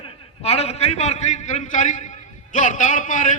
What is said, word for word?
आड़त कई बार कई कर्मचारी जो हड़ताल पा रहे